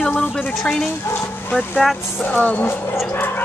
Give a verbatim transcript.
A little bit of training, but that's um,